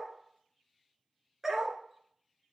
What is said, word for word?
(no speech)